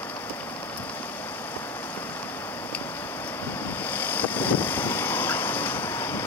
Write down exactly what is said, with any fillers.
(no speech)